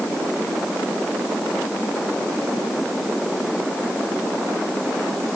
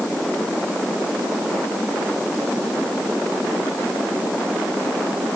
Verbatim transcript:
(no speech)